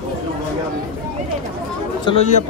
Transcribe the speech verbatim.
चलो जी आप